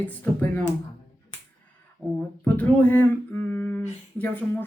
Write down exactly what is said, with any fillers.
відступи. По-друге, я вже можу